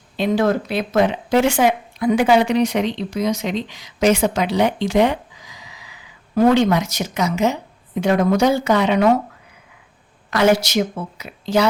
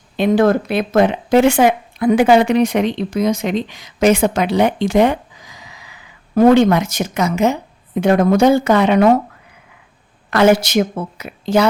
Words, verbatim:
எந்த ஒரு பேப்பர் பெருசாக அந்த காலத்துலேயும் சரி இப்போயும் சரி பேசப்படலை. இதை மூடி மறைச்சிருக்காங்க. இதோட முதல் காரணம் அலட்சிய போக்கு. யார்